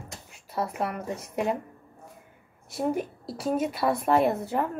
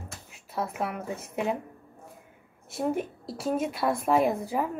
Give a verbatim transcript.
Şu taslağımızı çizelim. Şimdi ikinci taslağı yazacağım